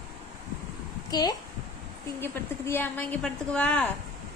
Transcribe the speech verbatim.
Okay, இங்க படுத்துக்கிறியா? அம்மா இங்க படுத்துக்குவா?